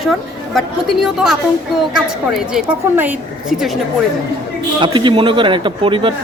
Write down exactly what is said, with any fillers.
But প্রতিনিয়ত আতঙ্ক কাজ করে যে কখন না এই সিচুয়েশনে পড়ে যায়। আপনি কি মনে করেন একটা পরিবার